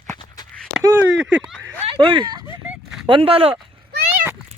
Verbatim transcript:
Uy! Uy! One balo!